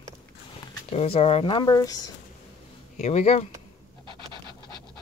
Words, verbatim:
Those are our numbers. Here we go.